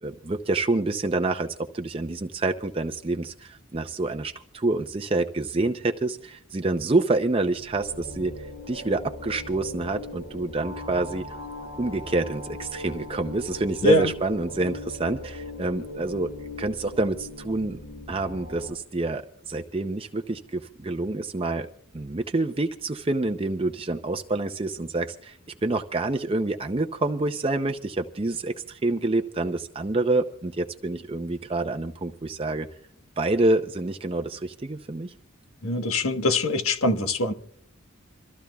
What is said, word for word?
äh, wirkt ja schon 'n bisschen danach, als ob du dich an diesem Zeitpunkt deines Lebens nach so einer Struktur und Sicherheit gesehnt hättest, sie dann so verinnerlicht hast, dass sie dich wieder abgestoßen hat und du dann quasi umgekehrt ins Extrem gekommen bist. Das finde ich sehr, sehr Ja. spannend und sehr interessant. Ähm, also, könnte es auch damit zu tun haben, dass es dir seitdem nicht wirklich gef gelungen ist, mal 'n Mittelweg zu finden, in dem du dich dann ausbalancierst und sagst: „Ich bin noch gar nicht irgendwie angekommen, wo ich sein möchte. Ich habe dieses Extrem gelebt, dann das andere und jetzt bin ich irgendwie grade an 'nem Punkt, wo ich sage, beide sind nicht genau das Richtige für mich?“ Ja, das ist schon das ist schon echt spannend, was du an